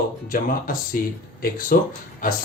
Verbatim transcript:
जमा अस्सी एक सौ अस्सी।